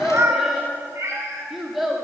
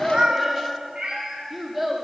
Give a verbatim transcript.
You go.